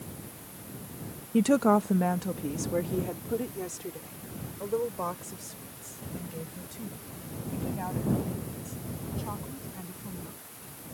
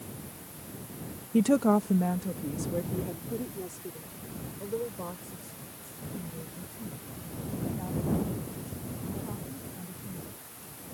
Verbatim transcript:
He took off the mantelpiece where he had put it yesterday, a little box of sweets, and gave her two, picking out her favorites, chocolate and a fondant.